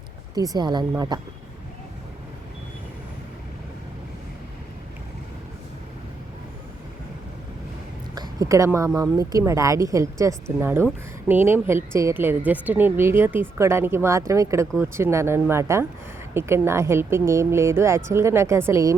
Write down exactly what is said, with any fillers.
తీసేయాలన్నమాట. ఇక్కడ మా మమ్మీకి మా డాడీ హెల్ప్ చేస్తున్నాడు. నేనేం హెల్ప్ చేయట్లేదు, జస్ట్ నేను వీడియో తీసుకోవడానికి మాత్రమే ఇక్కడ కూర్చున్నాను అనమాట. ఇక్కడ నా హెల్పింగ్ ఏం లేదు. యాక్చువల్గా నాకు అసలు ఏం